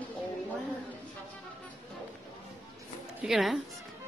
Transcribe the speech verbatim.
Oh, wow. You gonna ask?